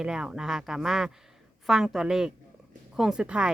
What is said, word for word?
แล้วนะคะก็มาฟังตัวเลขโค้งสุดท้าย